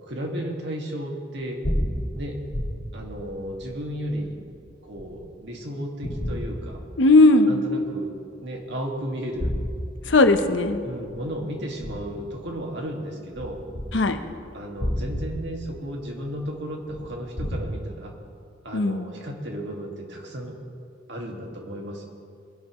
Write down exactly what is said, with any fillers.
比べる対象って、ね、あの、自分より、こう、理想的というか、うなんとん。なくね、青く見える、そうですね。うん、ものを見てしまうところはあるんですけど、はい。あの、全然ね、そこを自分のところって他の人から見たら、あの、うん。光ってる部分ってたくさんあるんだと思いますよ。